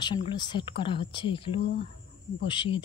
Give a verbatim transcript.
আসনগুলো set করা হচ্ছে, এগুলো বসিয়ে